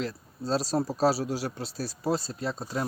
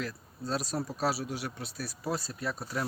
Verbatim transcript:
Зараз вам покажу дуже простий спосіб, як отримати